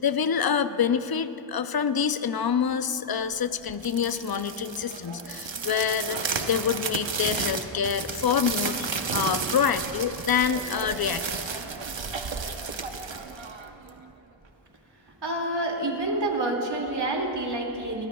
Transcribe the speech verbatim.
They will uh, benefit uh, from these enormous, uh, such continuous monitoring systems where they would make their healthcare far more uh, proactive than uh, reactive. Uh, even the virtual reality like clinic